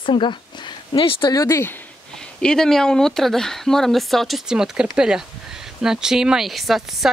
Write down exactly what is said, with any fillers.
Sam ga. Ništa ljudi, idem ja unutra da moram da se očistim od krpelja. Znači ima ih sad, sad